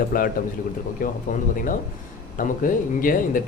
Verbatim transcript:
Plot அப்படின்னு சொல்லி கொடுத்துருக்கோம். ஓகேவா? அப்போ வந்து பார்த்திங்கன்னா நமக்கு இங்கே இந்த